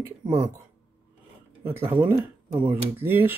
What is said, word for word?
معكم. تلاحظونه ما موجود ليش؟